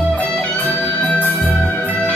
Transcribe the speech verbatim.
(no speech)